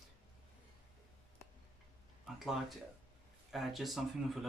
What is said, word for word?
I'd like to add just something of a